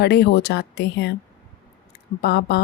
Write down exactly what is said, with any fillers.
खड़े हो जाते हैं। बाबा